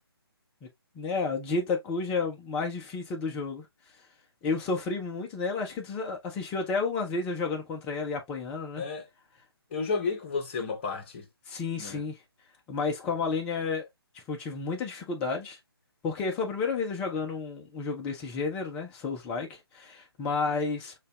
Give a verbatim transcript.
Né, a dita cuja mais difícil do jogo. Eu sofri muito nela, acho que tu assistiu até algumas vezes eu jogando contra ela e apanhando, né? É, eu joguei com você uma parte. Sim, né? Sim. Mas com a Malenia, tipo, eu tive muita dificuldade. Porque foi a primeira vez eu jogando um, um jogo desse gênero, né? Souls-like. Mas